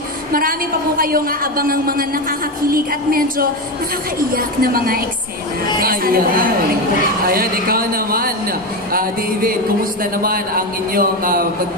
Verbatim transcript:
Marami pa po kayong aabangang mga nakakakilig at medyo nakakaiyak na mga eksena. Ayan, ayan, ikaw naman, uh, David, kumusta naman ang inyong uh,